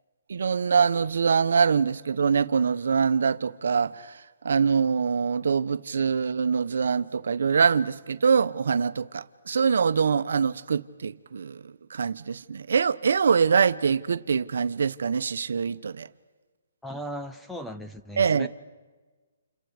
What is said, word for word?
いろんなあの図案があるんですけど、猫の図案だとか、あの動物の図案とかいろいろあるんですけど、お花とか、そういうのをどん、あの作っていく感じですね。絵を、絵を描いていくっていう感じですかね、刺繍糸で。ああ、そうなんですね。それ、ええ。